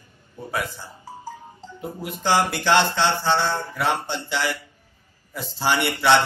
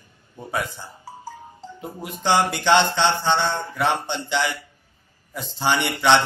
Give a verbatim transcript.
वो पैसा, तो उसका विकास का सारा ग्राम पंचायत स्थानीय प्राधिकरण